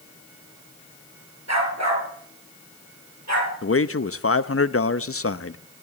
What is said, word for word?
The wager was five hundred dollars a side,